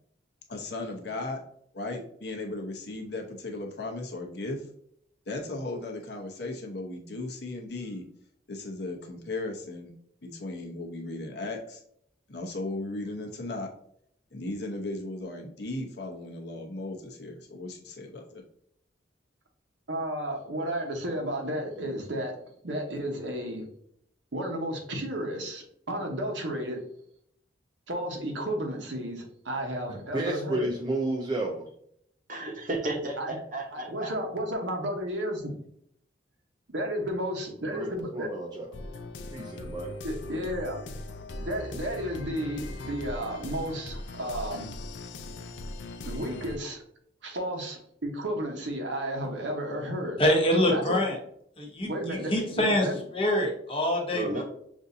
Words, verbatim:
a son of God, right? Being able to receive that particular promise or gift, that's a whole nother conversation. But we do see indeed, this is a comparison between what we read in Acts and also what we read in the Tanakh. And these individuals are indeed following the law of Moses here. So what should you say about that? Uh, what I have to say about that is that that is a one of the most purest, unadulterated false equivalencies I have ever Desperate heard. moves ever. I, I, what's up? What's up, my brother? Ears? That is the most. That is the, that, yeah. That that is the the uh, most um, the weakest false equivalency I have ever heard. Hey, and look, Grant, you, you keep saying spirit all day, but